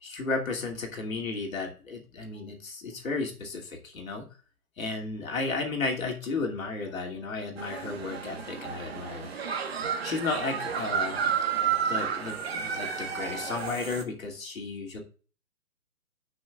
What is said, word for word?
she represents a community that it, I mean, it's it's very specific, you know. And I I mean I, I do admire that, you know. I admire her work ethic, and I admire she's not like uh the, the like the greatest songwriter, because she usually